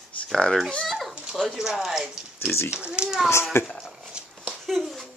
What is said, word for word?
Skylar's. Close your eyes. Dizzy.